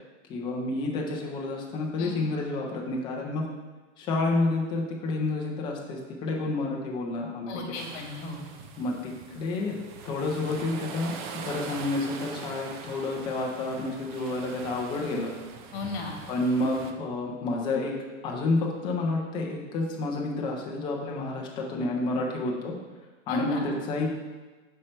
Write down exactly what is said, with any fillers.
किंवा मीही त्याच्याशी बोलत असताना कधीच इंग्रजी वापरत नाही. कारण मग शाळेमध्ये तर तिकडे इंग्रजी तर असतेच. तिकडे कोण मराठी बोलणार हो, अमेरिकेत. ते पण. हो. मग तिकडे थोडं सुरुवातीला त्याला खरं सांगायचं तर शाळेत थोडं त्या वातावरणाशी जुळवायला त्याला अवघड गेलं. हो ना. पण मग अ, माझा एक अजून फक्त मला वाटतं एकच माझा मित्र असेल जो आपल्या महाराष्ट्रातून आहे आणि मराठी बोलतो हो आणि मग का? त्याचाही